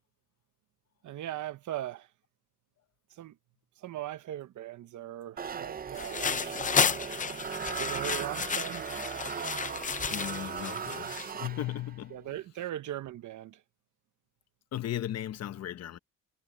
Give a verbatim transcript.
And yeah, I've uh, some some of my favorite bands are. Yeah, they're they're a German band. Okay, yeah, the name sounds very German.